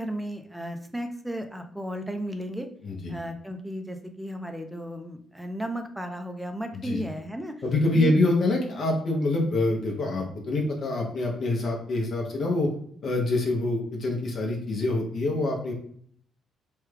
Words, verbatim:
घर में अ, स्नैक्स आपको ऑल टाइम मिलेंगे अ, जी। क्योंकि जैसे कि हमारे जो अ, नमक पारा हो गया, मठरी जी। है, है ना? कभी-कभी ये भी होता है ना कि आपके मतलब अ, देखो आपको तो नहीं पता आपने अपने हिसाब के हिसाब से ना वो अ, जैसे वो किचन की सारी चीज़ें होती है वो आपने